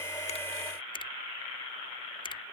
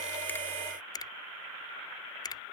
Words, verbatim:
(no speech)